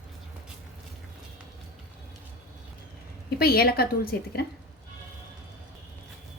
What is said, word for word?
இப்போ ஏலக்காய் தூள் சேர்த்துக்கிறேன்.